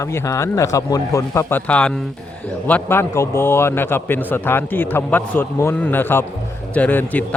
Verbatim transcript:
วิหารนะครับมณฑลพระประธานวัดบ้านเกาบอนะครับเป็นสถานที่ทำวัดสวดมนต์นะครับเจริญจิต